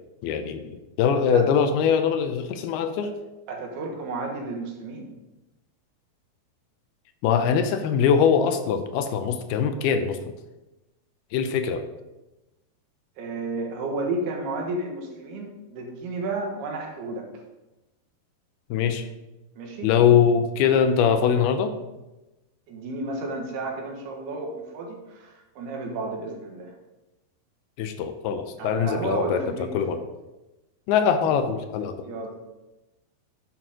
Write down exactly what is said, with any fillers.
يعني الدولة الدولة العثمانية يعتبر خلصت مع اتاتورك. اتاتورك معادي للمسلمين. ما انا نفسي افهم ليه هو اصلا اصلا مسلم، كان كان مسلم، ايه الفكرة؟ آه هو ليه كان معادي للمسلمين؟ ده اديني بقى وانا احكيه لك. ماشي. ماشي. لو كده انت فاضي النهارده؟ اديني مثلا ساعة كده ان شاء الله واكون فاضي، ونقابل بعض بإذن الله. قشطة، خلاص تعالى على ننزل القهوة بالقهوة ولا في بتاعتنا بتاع كل البيت؟ مرة. لا، قهوة على طول على القهوة. يلا.